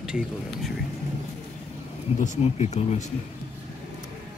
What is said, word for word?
ठीक हो गया। दसवां पेपर वैसे